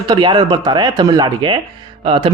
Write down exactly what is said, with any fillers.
ಯಾರ್ಯಾರು ಬರ್ತಾರೆ ತಮಿಳ್ನಾಡಿಗೆ,